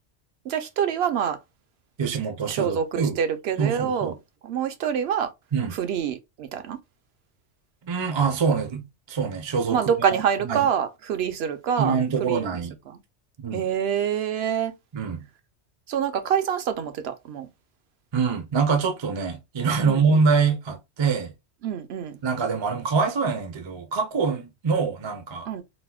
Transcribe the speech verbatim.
じゃあ一人はまあ吉本所属してるけど、うん、そうそうそう、もう一人はフリーみたいな。うん、うん、あ、そうね、そうね、所属。まあどっかに入るか、はい、フリーするか、フリーにするか。うん、へえ。うん。そうなんか解散したと思ってたもう。うん、なんかちょっとね、いろいろ問題あって、うんうん、なんかでもあれもかわいそうやねんけど、過去のなんか、うん、